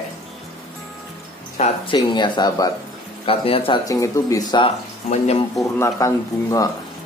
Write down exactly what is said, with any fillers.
cacing ya sahabat. Katanya cacing itu bisa menyempurnakan bunga.